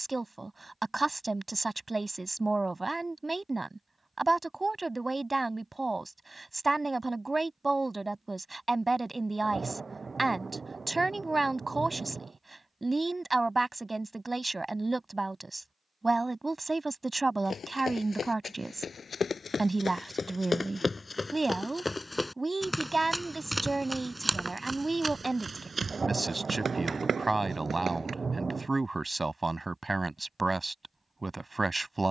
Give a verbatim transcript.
skillful, accustomed to such places, moreover, and made none. About a quarter of the way down we paused, standing upon a great boulder that was embedded in the ice, and, turning round cautiously, leaned our backs against the glacier and looked about us. "Well, it will save us the trouble of carrying the cartridges." And he laughed drearily. "Leo, we began this journey together, and we will end it together." Missus Chipfield cried aloud and threw herself on her parent's breast with a fresh flood